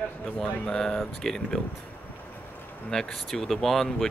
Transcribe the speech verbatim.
the one uh, that's getting built next to the one which